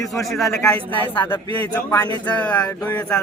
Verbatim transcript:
तीस वर्ष झालं काहीच नाही, साधं पियायचं पाण्याचं डोळे